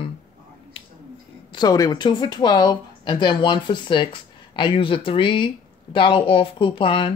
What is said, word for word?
So they were two for twelve and then one for six. I used a three dollar off coupon.